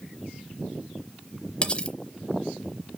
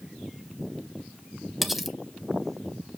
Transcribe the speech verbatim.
(no speech)